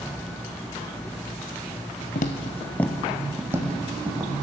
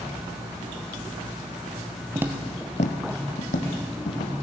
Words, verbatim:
(no speech)